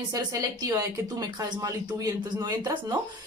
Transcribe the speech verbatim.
ser selectiva de que tú me caes mal y tú bien, entonces no entras, no.